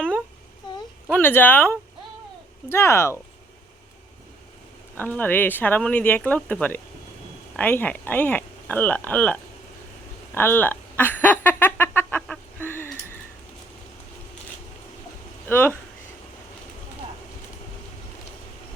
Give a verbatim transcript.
আম্মু ওনে যাও যাও। আল্লাহ রে, সারামণি দিয়ে একলা উঠতে পারে। I hi I hi, Allah Allah Allah. O